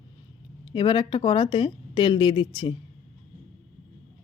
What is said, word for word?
এবার একটা কড়াতে তেল দিয়ে দিচ্ছি।